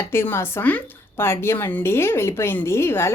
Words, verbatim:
కార్తీక మాసం పాడ్యం అండి వెళ్ళిపోయింది. ఇవాళ